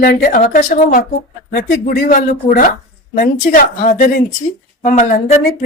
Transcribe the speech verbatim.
ఇలాంటి అవకాశము మాకు ప్రతి గుడి వాళ్ళు కూడా మంచిగా ఆదరించి మమ్మల్ని అందరినీ